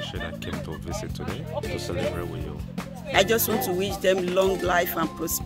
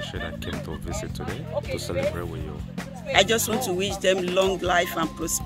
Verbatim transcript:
that came to visit today to celebrate with you? I just want to wish them long life and prosperity.